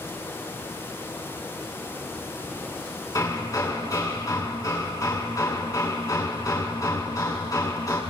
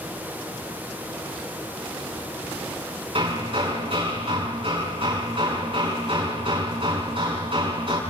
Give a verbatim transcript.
(no speech)